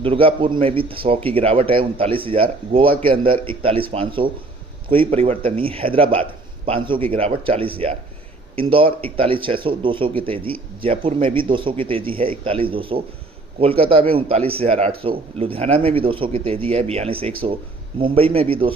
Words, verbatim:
दुर्गापुर में भी सौ की गिरावट है, उनतालीस हज़ार। गोवा के अंदर इकतालीस पाँच सौ, कोई परिवर्तन नहीं। हैदराबाद पाँच सौ की गिरावट, चालीस हज़ार। इंदौर इकतालीस छः सौ, दो सौ की तेज़ी। जयपुर में भी दो सौ की तेज़ी है, इकतालीस दो सौ। कोलकाता में उनतालीस हज़ार आठ सौ। लुधियाना में भी दो सौ की तेज़ी है, बयालीस एक सौ। मुंबई में भी दो